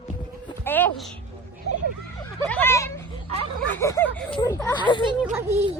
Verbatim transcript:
Eh. Aku ini lagi.